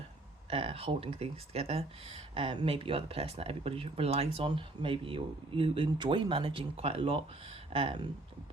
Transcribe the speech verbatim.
uh, holding things together. Um, maybe you're the person that everybody relies on. Maybe you you enjoy managing quite a lot, um,